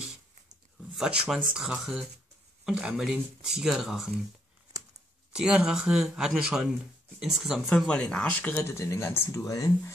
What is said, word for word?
Wattschwanzdrache und einmal den Tigerdrachen. Tigerdrache hat mir schon insgesamt fünfmal den Arsch gerettet in den ganzen Duellen.